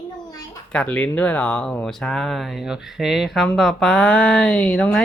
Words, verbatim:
กัดลิ้นด้วยเหรอโอ้ใช่โอเคคำต่อไปน้องไน